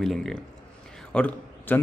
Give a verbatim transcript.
मिलेंगे। और चंद